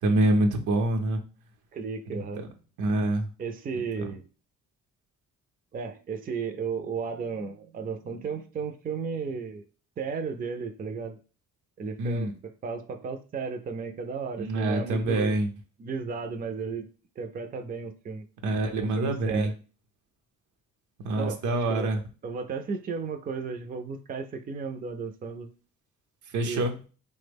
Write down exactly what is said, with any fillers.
também é muito bom, né? Clique, aham. Então, é, então. Esse, é, esse, o, o Adam, Adam Sandler tem um, tem um filme sério dele, tá ligado? Ele fez, Hum, faz papel sério também, que é da hora, assim, não é, é muito também. visado, mas ele interpreta bem os filmes, É, ele um filme manda sério. bem. Nossa, Pô, da acho que eu, hora. eu vou até assistir alguma coisa hoje, vou buscar isso aqui mesmo do Adam Sandler. Fechou. E